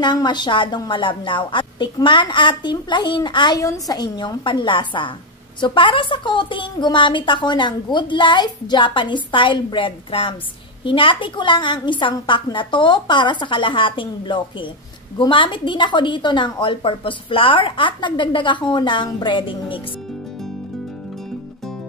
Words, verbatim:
nang masyadong malabnaw at tikman at timplahin ayon sa inyong panlasa. So para sa coating, gumamit ako ng Good Life Japanese Style Breadcrumbs. Hinati ko lang ang isang pack na to para sa kalahating bloke. Gumamit din ako dito ng all-purpose flour at nagdagdag ako ng breading mix.